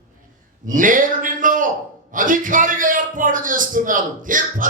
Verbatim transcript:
నేను నిన్ను అధికారిగా ఏర్పాటు చేస్తున్నాను. తీర్పు